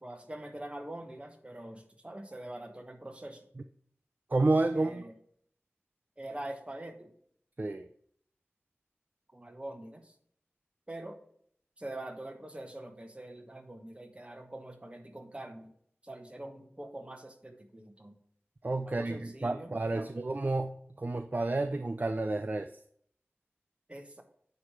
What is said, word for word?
básicamente eran albóndigas, pero tú sabes, se desbarató en el proceso. ¿Cómo es? ¿Cómo? Eh, era espagueti. Sí. Con albóndigas, pero se desbarató en el proceso lo que es el albóndiga y quedaron como espagueti con carne. O sea, lo hicieron un poco más estético y todo. Ok, pa pareció como, como espagueti con carne de res. Exacto.